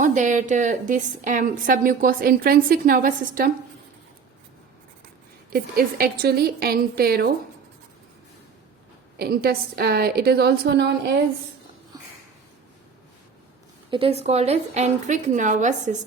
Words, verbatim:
that uh, this um, submucous intrinsic nervous system, it is actually entero intest uh, it is also known as it is called as enteric nervous system.